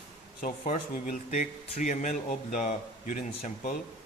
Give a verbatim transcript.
So first we will take three milliliters of the urine sample